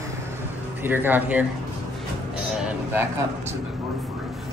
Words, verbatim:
Peter got here, and back up to the roof.